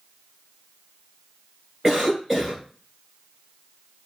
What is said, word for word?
(no speech)